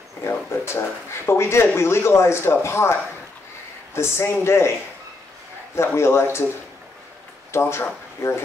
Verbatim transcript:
You know, but uh, but we did. We legalized uh, pot the same day that we elected Donald Trump here in